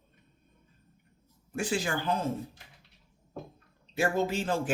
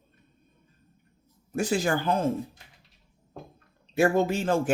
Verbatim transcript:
This is your home. There will be no